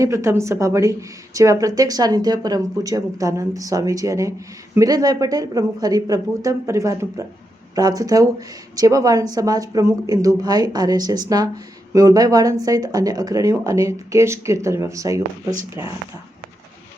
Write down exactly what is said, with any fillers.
પ્રથમ સભામણી જેવા પ્રત્યેક સાનિધ્ય પરમ પૂજ્ય મુક્તાનંદ સ્વામીજી અને મિલનભાઈ પટેલ પ્રમુખ હરિપ્રભુતમ પરિવારનું પ્રાપ્ત થયું, જેમાં વાળંદ સમાજ પ્રમુખ ઇન્દુભાઈ, આરએસએસના મેહુલભાઈ વાળંદ સહિત અન્ય અગ્રણીઓ અને કેશ કીર્તન વ્યવસાયીઓ ઉપસ્થિત રહ્યા હતા.